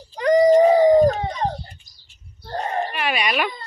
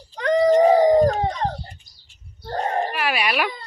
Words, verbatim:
આવે હાલો